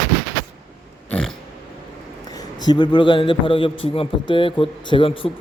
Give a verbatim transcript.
집을 보러 가는데 바로 옆 주공 아파트에 곧 재건축